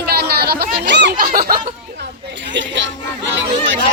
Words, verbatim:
Gana, rapasin mo ka.